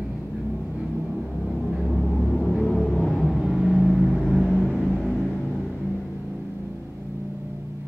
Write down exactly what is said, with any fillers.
(no speech)